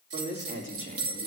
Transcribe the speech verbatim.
From this anti-chain.